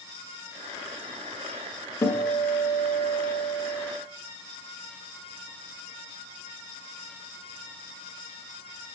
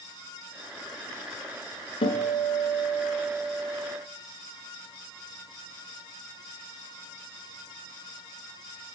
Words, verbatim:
(no speech)